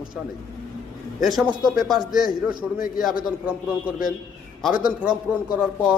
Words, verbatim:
সমস্যা নেই। এই সমস্ত পেপারস দিয়ে হিরো শোরুমে গিয়ে আবেদন ফর্ম পূরণ করবেন। আবেদন ফর্ম পূরণ করার পর